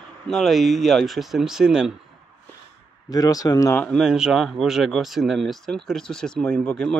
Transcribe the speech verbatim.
No ale i ja już jestem synem. Wyrosłem na męża Bożego, synem jestem. Chrystus jest moim Bogiem.